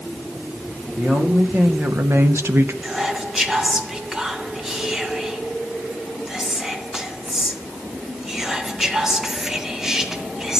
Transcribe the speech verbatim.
The only thing that remains to be... You have just begun hearing the sentence. You have just finished listening.